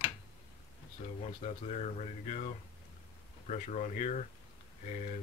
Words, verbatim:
So once that's there and ready to go, pressure on here, and